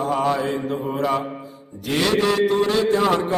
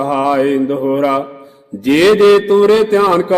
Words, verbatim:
ਸਹਾਇ ਦੋਹਰਾ। ਜੇ ਜੇ ਤੁਮਰੇ ਧਿਆਨ